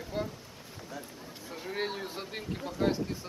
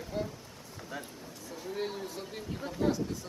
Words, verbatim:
К сожалению, задымки Бахайской